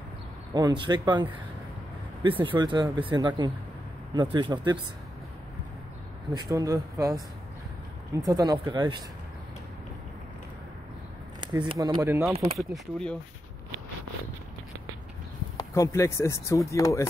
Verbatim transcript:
Und Schrägbank, bisschen Schulter, bisschen Nacken, natürlich noch Dips. Eine Stunde war es. Und es hat dann auch gereicht. Hier sieht man nochmal den Namen vom Fitnessstudio. Komplex Studio